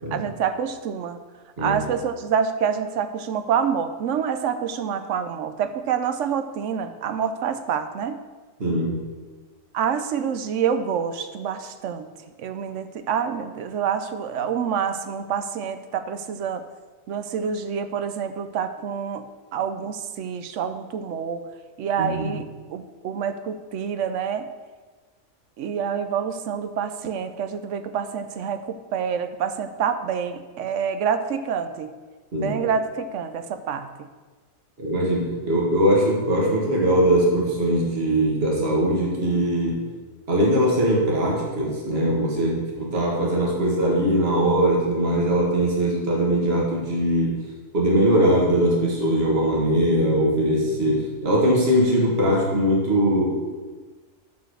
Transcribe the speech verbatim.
A gente se acostuma. As pessoas acham que a gente se acostuma com a morte. Não é se acostumar com a morte, é porque a nossa rotina, a morte faz parte, né? Sim. A cirurgia eu gosto bastante. Eu me identifico. Ai, meu Deus, eu acho o máximo. Um paciente está precisando de uma cirurgia, por exemplo, está com algum cisto, algum tumor, e aí o, o médico tira, né? E a evolução do paciente, que a gente vê que o paciente se recupera, que o paciente está bem, é gratificante, bem uhum. gratificante essa parte. Imagino. Eu, eu, acho, eu acho muito legal das profissões de, da saúde que, além de elas serem práticas, né, você tipo, tá fazendo as coisas ali na hora e tudo mais, ela tem esse resultado imediato de poder melhorar a vida das pessoas de alguma maneira, oferecer. Ela tem um sentido prático muito